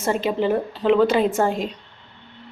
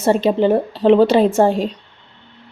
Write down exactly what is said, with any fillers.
सारखे आपल्याला हलवत राहायचं आहे.